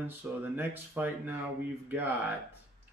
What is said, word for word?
So the next fight now we've got